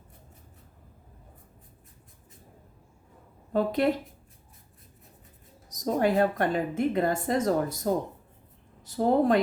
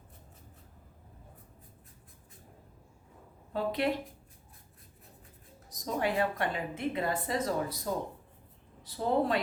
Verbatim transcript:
Okay. So I have colored the grasses also. So my